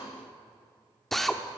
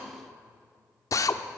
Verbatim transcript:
(no speech)